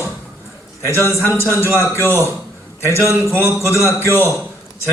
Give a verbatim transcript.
대전 삼천중학교, 대전공업고등학교,